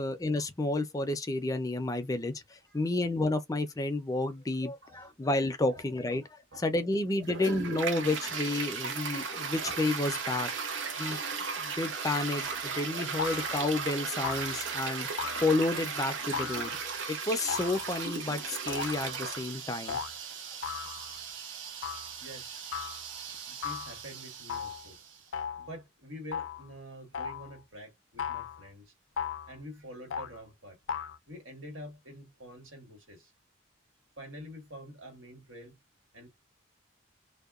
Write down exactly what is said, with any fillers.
uh, in a small forest area near my village. Me and one of my friend walked deep while talking, right? Suddenly we didn't know which way we which way was back. We did panic. Then we heard cowbell sounds and followed it back to the road. It was so funny but scary at the same time. Yes, this happened with me also. But we were uh, going on a track with my friends and we followed the wrong path. We ended up in ponds and bushes. Finally, we found our main trail and